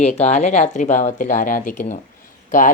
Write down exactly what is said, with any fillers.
കാലരാത്രി ഭാവത്തിൽ ആരാധിക്കുന്നു.